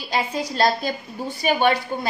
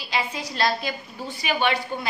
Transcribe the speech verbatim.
S H लग के दूसरे वर्ड्स को